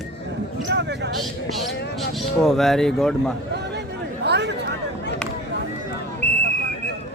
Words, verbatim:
Oh, very good, ma.